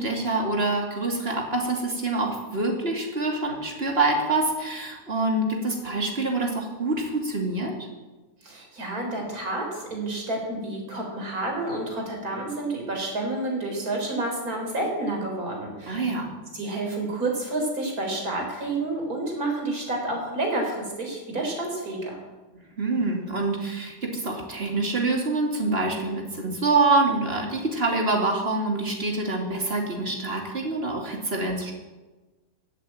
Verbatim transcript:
Dächer oder größere Abwassersysteme auch wirklich spür schon spürbar etwas? Und gibt es Beispiele, wo das auch gut funktioniert? Ja, in der Tat, in Städten wie Kopenhagen und Rotterdam sind Überschwemmungen durch solche Maßnahmen seltener geworden. Ah ja. Sie helfen kurzfristig bei Starkregen und machen die Stadt auch längerfristig widerstandsfähiger. Hm. Und gibt es auch technische Lösungen, zum Beispiel mit Sensoren oder digitaler Überwachung, um die Städte dann besser gegen Starkregen oder auch Hitzewellen zu